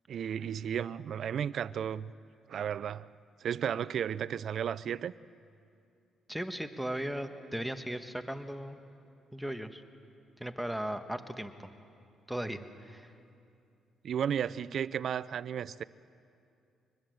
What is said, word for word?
Y, y sí, a mí me encantó, la verdad. Estoy esperando que ahorita que salga a las siete. Sí, pues sí, todavía deberían seguir sacando yoyos. Tiene para harto tiempo, todavía. Y bueno, y así que, ¿qué más animes te